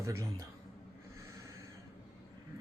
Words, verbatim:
wygląda.